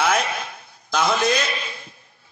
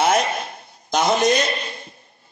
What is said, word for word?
তাহলে